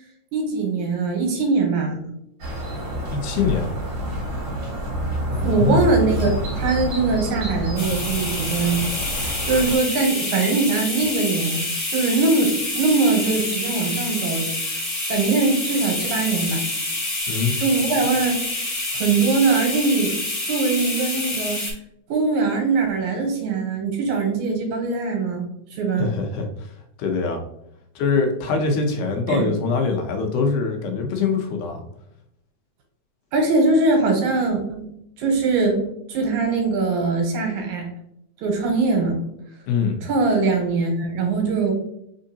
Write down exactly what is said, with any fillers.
一几年啊，一七年吧。一七年。我忘了那个他那个下海的那个具体时间，就是说在反正你想想那个年，就是那么那么就是时间往上走，反正至少七八年吧。嗯。就五百万很多呢，而且你作为一个那个公务员，哪儿来的钱啊？你去找人借借高利贷吗？是吧？对的呀，就是他这些钱到底从哪里来的，都是感觉不清不楚的。而且就是好像就是就他那个下海就创业嘛，嗯。创了两年，然后就